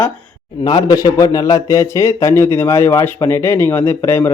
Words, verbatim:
north ப்ரஷ்ஷை போட்டு நல்லா தேய்ச்சி தண்ணி ஊற்றி இந்த மாதிரி வாஷ் பண்ணிவிட்டு நீங்கள் வந்து ப்ரைமர்